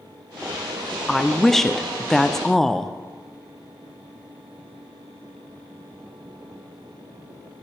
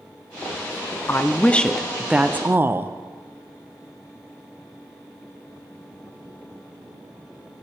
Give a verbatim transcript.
I wish it, that's all.